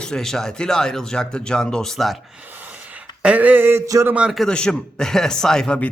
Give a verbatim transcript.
soru işaretiyle ayrılacaktı can dostlar. Evet canım arkadaşım sayfa bitti.